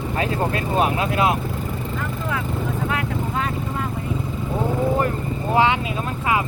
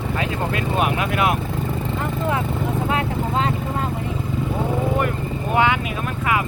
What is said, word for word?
ใครจะบอกเป็นห่วงนะพี่น้องเอาตัวสบายแต่หมู่บ้านก็ว่าวันนี้โอ้ยหมู่บ้านนี่ก็มันขับ